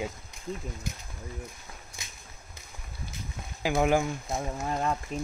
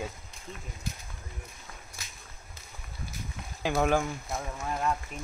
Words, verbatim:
ठीक है भावलम रात तीन